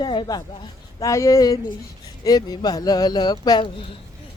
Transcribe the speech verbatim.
Ẹ bàbá láyé mi, èmi mà lọ lọ pẹ́ o.